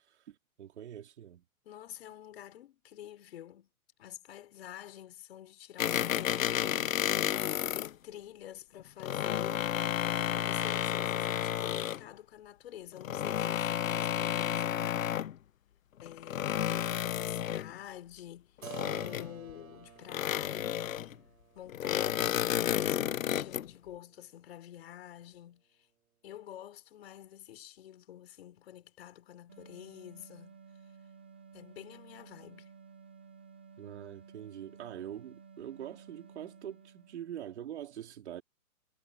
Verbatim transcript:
Não conheço, não. Nossa, é um lugar incrível. As paisagens são de tirar o fôlego, tem trilhas para fazer. Você se sente conectado com a natureza. Não sei se é cidade ou de praia, montanha, de gosto assim para viagem. Eu gosto mais desse estilo, assim, conectado com a natureza. É bem a minha vibe. Ah, entendi. Ah, eu, eu gosto de quase todo tipo de viagem. Eu gosto de cidade.